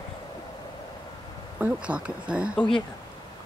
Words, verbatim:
It looks like it's there. Oh, yeah.